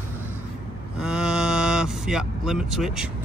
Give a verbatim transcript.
Uh, yeah, limit switch.